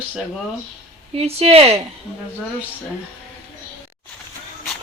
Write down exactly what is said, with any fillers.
গো হয়েছে জ্বর উঠছে